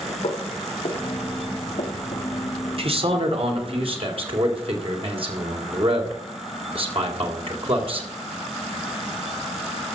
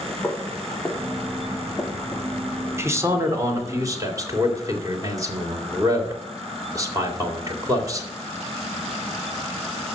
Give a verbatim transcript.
She sauntered on a few steps toward the figure advancing along the road. The spy followed her close.